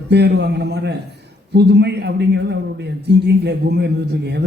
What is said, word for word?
பேர் வாங்கின மாதிரி புதுமை அப்படிங்கிறது அவருடைய திங்கிங்கில் எப்பவுமே இருந்துகிட்டு இருக்கு.